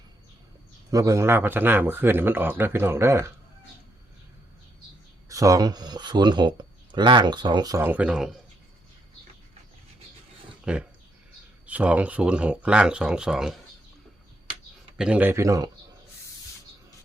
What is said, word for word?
มาเบิ่งลาวพัฒนาเมื่อคืนนี่มันออกได้พี่น้องเด้อสองศูนย์หกล่างสองสองพี่น้องสองศูนย์หกล่างสองสองเป็นยังไงพี่น้อง